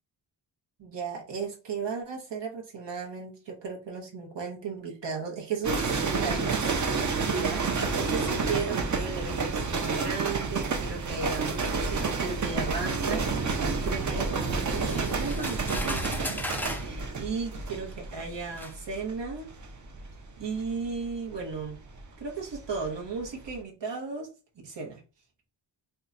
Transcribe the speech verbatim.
Ya, es que van a ser aproximadamente, yo creo que unos cincuenta invitados. Es que son cincuenta ya. Entonces quiero que el evento sea grande, quiero que haya muchísima gente de banda, quiero que haya como unos cincuenta invitados y quiero que haya cena y bueno, creo que eso es todo, ¿no? Música, invitados y cena.